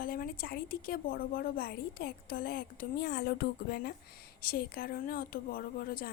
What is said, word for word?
তলায় মানে চারিদিকে বড় বড় বাড়ি, তো একতলায় একদমই আলো ঢুকবে না, সেই কারণে অত বড় বড়